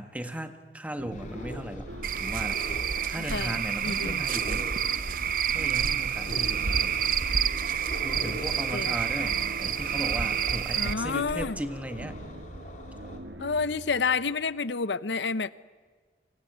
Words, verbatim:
ไอ้ค่าค่าลงอ่ะมันไม่เท่าไหร่หรอกผมว่านะค่าเดินทางเนี่ยมันมีเพิ่มให้อีกเลยก็ยังไม่มีโอกาสได้ดูถึงพวกอวตารด้วยไอ้ที่เขาบอกว่าโอ้ไอแม็กซ์เป็นเทพจริงอะไรเงี้ยเออนี่เสียดายที่ไม่ได้ไปดูแบบใน ไอแม็กซ์